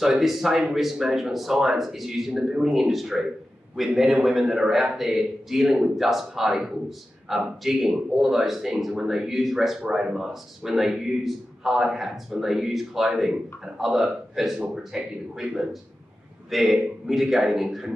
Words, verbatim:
So this same risk management science is used in the building industry with men and women that are out there dealing with dust particles, um, digging, all of those things. And when they use respirator masks, when they use hard hats, when they use clothing and other personal protective equipment, they're mitigating and